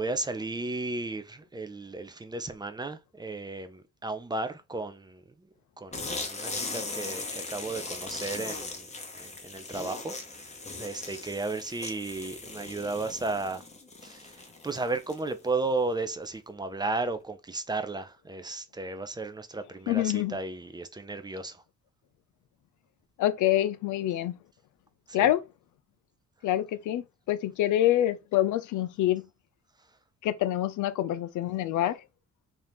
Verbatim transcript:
Voy a salir el, el fin de semana eh, a un bar con, con una chica que, que acabo de conocer en, en el trabajo. Este, y quería ver si me ayudabas a, pues a ver cómo le puedo des- así como hablar o conquistarla. Este, va a ser nuestra primera cita y, y estoy nervioso. Ok, muy bien. ¿Sí? Claro, claro que sí. Pues si quieres, podemos fingir que tenemos una conversación en el bar